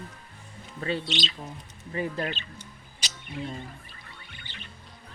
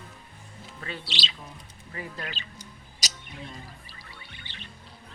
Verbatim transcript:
breeding ko, breeder. Ayan.